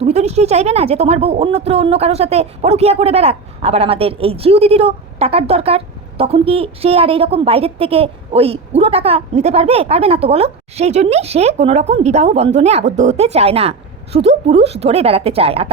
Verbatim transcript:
তুমি তো নিশ্চয়ই চাইবে না যে তোমার বউ অন্যত্র অন্য কারোর সাথে পরকীয়া করে বেড়াক। আবার আমাদের এই ঝিউ দিদিরও টাকার দরকার, তখন কি সে আর এইরকম বাইরের থেকে ওই উড়ো টাকা নিতে পারবে? পারবে না তো বলো। সেই জন্যই সে কোনো রকম বিবাহ বন্ধনে আবদ্ধ হতে চায় না, শুধু পুরুষ ধরে বেড়াতে চায়। আর